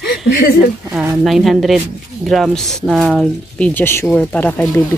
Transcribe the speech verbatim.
uh, nine hundred grams na Pediasure para kay baby